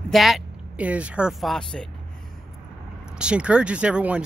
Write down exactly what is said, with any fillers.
That is her faucet. She encourages everyone